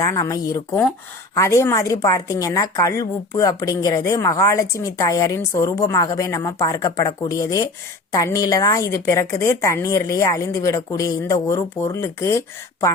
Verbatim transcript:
தான் நம்ம இருக்கோம். அதே மாதிரி பார்த்தீங்கன்னா கல் உப்பு அப்படிங்கிறது மகாலட்சுமி தாயாரின் சொரூபமாகவே நம்ம பார்க்கப்படக்கூடியது. தண்ணியில தான் இது பிறக்குது, தண்ணீர்லேயே அழிந்து விடக்கூடிய இந்த ஒரு பொருளுக்கு